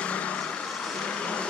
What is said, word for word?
(no speech)